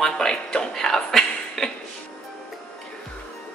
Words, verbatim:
want what I don't have.